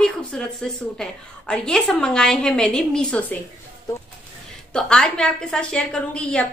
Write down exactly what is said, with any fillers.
खूबसूरत से सूट है और ये सब मंगाए हैं मैंने मीशो से। तो तो आज मैं आपके साथ शेयर करूंगी ये